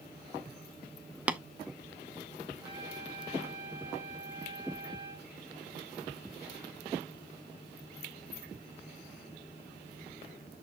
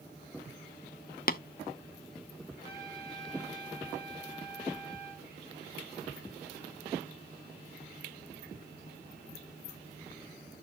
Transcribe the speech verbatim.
(no speech)